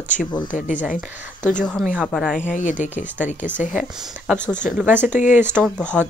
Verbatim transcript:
अच्छी बोलते हैं डिज़ाइन। तो जो हम यहाँ पर आए हैं ये देखिए इस तरीके से है। अब सोच रहे, वैसे तो ये स्टोर बहुत